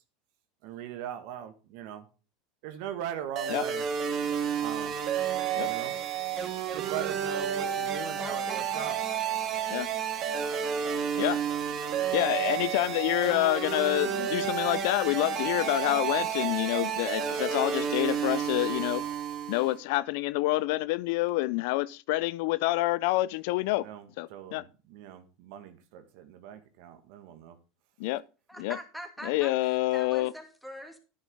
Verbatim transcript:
and read it out loud. You know, there's no right or wrong. Yep. Um, you know, just let us know what you do and how it works out. Yeah. Yeah. Yeah, anytime that you're uh, going to do something like that, we'd love to hear about how it went, and, you know, that, that's all just data for us to, you know, know what's happening in the world of Anonymity and how it's spreading without our knowledge until we know. You know so, until, yeah. you know, money starts hitting the bank account, then we'll know. Yep, yep. Hey, uh... That was the first